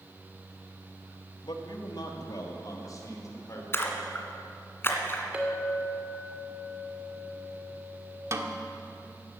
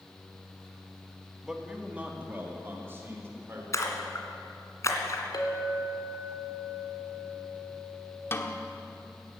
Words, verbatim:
But we will not dwell upon the schemes of piracy.